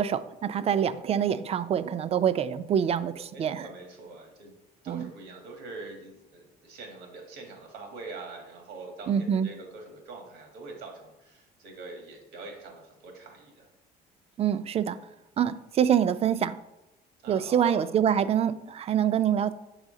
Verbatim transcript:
手，那他在两天的演唱会可能都会给人不一样的体验。没错儿没错儿，这都是嗯。不一样，都是一呃，现场的表现场的发挥啊，然后当天的这嗯哼。个歌手的状态啊，都会造成这个演表演上的很多差异的。嗯，是的。嗯，谢谢你的分享，有嗯，希望有好的。机会还跟还能跟您聊